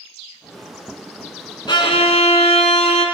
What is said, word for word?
(no speech)